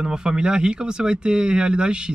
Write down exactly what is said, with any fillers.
Numa família rica você vai ter realidade X.